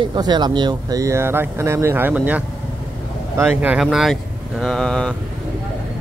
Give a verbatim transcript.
có xe làm nhiều thì đây anh em liên hệ mình nha. Đây ngày hôm nay à,